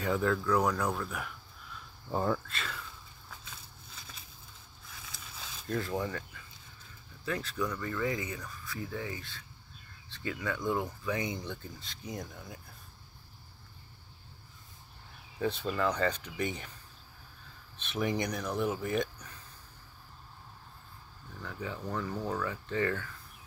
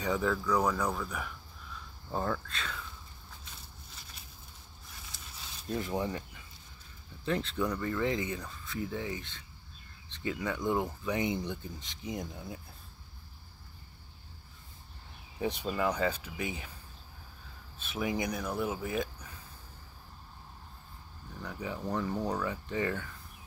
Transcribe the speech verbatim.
how they're growing over the arch. Here's one that I think's going to be ready in a few days. It's getting that little vein looking skin on it. This one I'll have to be slinging in a little bit. And I got one more right there.